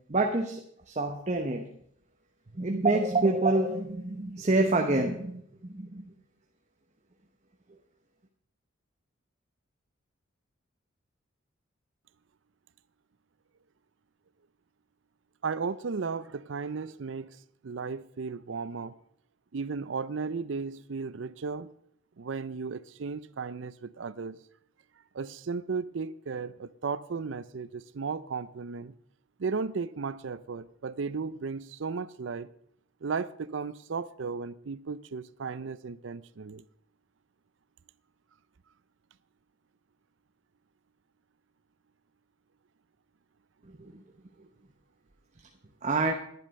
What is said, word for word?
but it's soften it. It makes people safe again. I also love the kindness makes life feel warmer. Even ordinary days feel richer when you exchange kindness with others. A simple take care, a thoughtful message, a small compliment, they don't take much effort, but they do bring so much light. Life becomes softer when people choose kindness intentionally. I